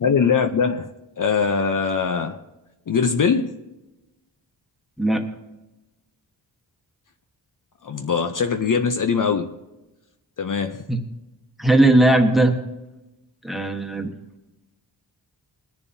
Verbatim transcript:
هل اللاعب ده آه جاريث بيل؟ لا. الله، شكلك جايب ناس قديمه قوي. تمام. هل اللاعب ده آه